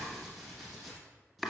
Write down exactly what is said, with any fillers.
(no speech)